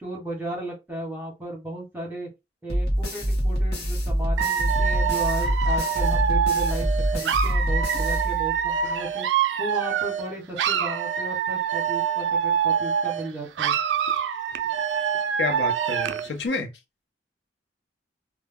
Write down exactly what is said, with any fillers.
चोर बाजार लगता है, वहाँ पर बहुत सारे इम्पोर्टेंट इम्पोर्टेंट जो सामानें मिलती हैं, जो आज आजकल हम डे टू डे लाइफ में खरीदते हैं बहुत जगह से, बहुत कंपनियों से, वो वहाँ पर बड़े सस्ते दामों पे और फर्स्ट कॉपी उसका, सेकंड कॉपी उसका मिल जाता है। क्या बात कर रहे हो, सच में?